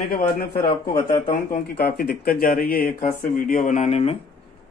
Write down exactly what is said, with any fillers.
के बाद में फिर आपको बताता हूँ, क्योंकि काफ़ी दिक्कत जा रही है एक हाथ से वीडियो बनाने में।